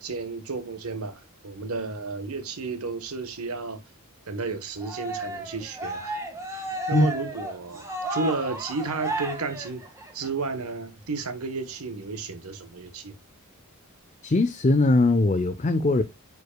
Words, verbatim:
先做贡献吧。我们的乐器都是需要等到有时间才能去学。那么如果除了吉他跟钢琴之外呢，第三个乐器你会选择什么乐器？其实呢，我有看过